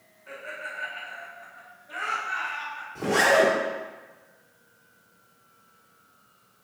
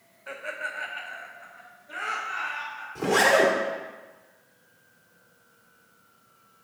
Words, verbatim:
(no speech)